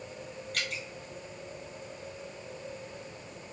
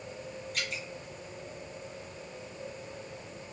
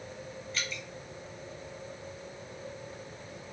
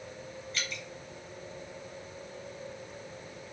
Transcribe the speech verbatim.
(no speech)